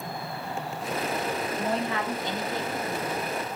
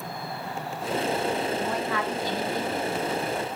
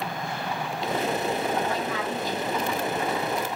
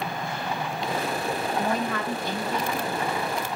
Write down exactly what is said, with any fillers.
Knowing having anything